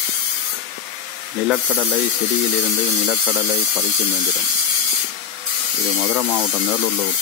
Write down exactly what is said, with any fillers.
நிலக்கடலை செடியில் இருந்து நிலக்கடலை பறிக்கும் இயந்திரம். இது மதுரை மாவட்டம் மேலூரில்